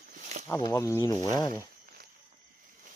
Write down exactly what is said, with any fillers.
อ้าวผมว่ามีหนูนะเนี่ย